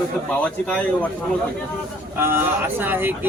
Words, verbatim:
भावाची काय वाटतं? असं आहे की